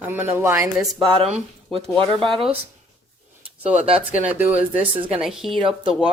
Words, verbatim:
I'm going to line this bottom with water bottles. So what that's going to do is this is going to heat up the water.